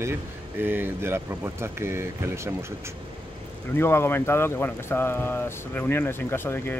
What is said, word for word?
Eh, de las propuestas que, que les hemos hecho. El único que ha comentado que bueno que estas reuniones, en caso de que